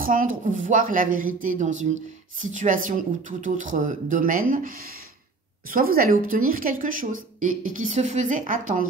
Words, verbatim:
prendre ou voir la vérité dans une situation ou tout autre domaine, soit vous allez obtenir quelque chose et, et qui se faisait attendre.